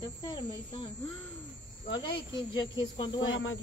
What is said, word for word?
Tá sério, mas sabe? Olha aí que dia quinze quando é.